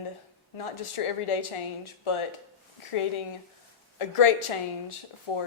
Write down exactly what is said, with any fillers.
not just your everyday change, but creating a great change for